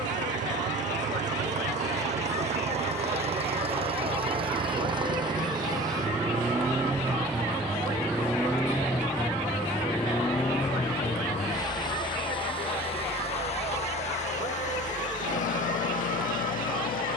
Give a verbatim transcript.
(no speech)